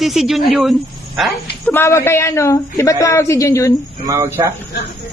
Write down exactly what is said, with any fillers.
Si Junjun. Ha? Tumawag kay ano? Di ba tumawag si Junjun? Tumawag siya?